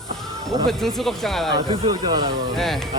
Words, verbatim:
오픈 등수 걱정하라고. 아, 등수 걱정하라고. 네.